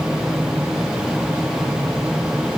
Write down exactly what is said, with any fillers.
(no speech)